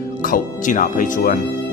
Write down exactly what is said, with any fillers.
khẩu chỉ nào phải chuan